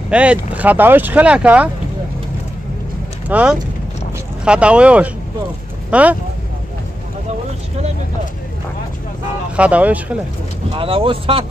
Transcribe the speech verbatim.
Ei, חטאו יש חלקה? אה? חטאו יש? אה? חטאו יש חלק. חטאו יש חלק. חטאו יש